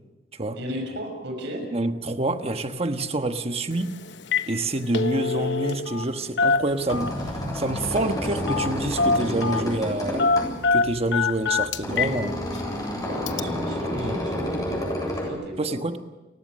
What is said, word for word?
tu Il y vois. en a eu trois? Ok. Il y en a eu trois, et à chaque fois, l'histoire, elle se suit, et c'est de mieux en mieux, je te jure, c'est incroyable. Ça me, ça me fend le cœur que tu me dises que t'aies jamais joué à, que t'aies jamais joué à Uncharted, vraiment. Toi, c'est quoi?